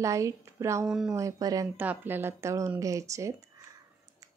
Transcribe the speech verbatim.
Light brown होईपर्यंत आपल्याला तळून घ्यायचे आहेत.